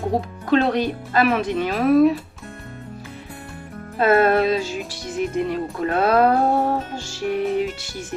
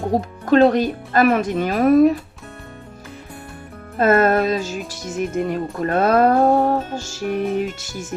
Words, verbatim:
groupe coloris Amandine Young. Euh, j'ai utilisé des néocolores, j'ai utilisé